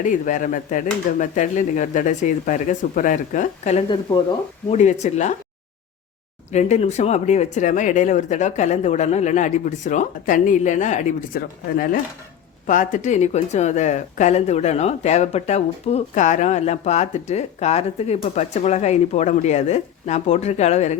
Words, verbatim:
இது வேறு மெத்தடு. இந்த மெத்தடில் நீங்கள் ஒரு தடவை செய்து பாருங்கள், சூப்பராக இருக்கும். கலந்தது போதும், மூடி வச்சிடலாம். ரெண்டு நிமிஷமும் அப்படியே வச்சிடாமல் இடையில ஒரு தடவை கலந்து விடணும், இல்லைன்னா அடி பிடிச்சிரும். தண்ணி இல்லைன்னா அடி பிடிச்சிரும். அதனால் பார்த்துட்டு இனி கொஞ்சம் அதை கலந்து விடணும். தேவைப்பட்டால் உப்பு காரம் எல்லாம் பார்த்துட்டு, காரத்துக்கு இப்போ பச்சை மிளகாய் இனி போட முடியாது, நான் போட்டிருக்க அளவு எனக்கு